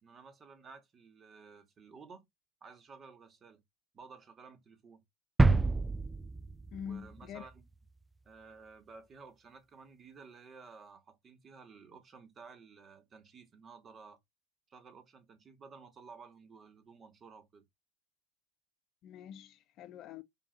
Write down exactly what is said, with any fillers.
ان انا مثلا قاعد في ال- في الاوضه عايز اشغل الغساله، بقدر اشغلها من التليفون. إمم، جامد. ومثلا آه، بقى فيها اوبشنات كمان جديده، اللي هي حاطين فيها الاوبشن بتاع التنشيف، ان انا اقدر اشغل اوبشن تنشيف بدل ما اطلع بقى الهندو- الهدوم وانشرها وكده. ماشي، حلو أوي.